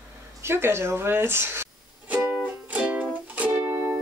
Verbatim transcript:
You get over it.